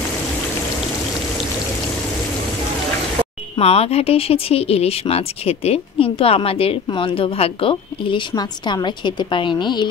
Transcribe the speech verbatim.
মাওয়া ঘাটে এসেছি ইলিশ মাছ খেতে, কিন্তু আমাদের মন্দ ভাগ্য, ইলিশ মাছটা আমরা খেতে পারিনি।